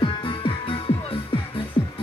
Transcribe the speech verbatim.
(no speech)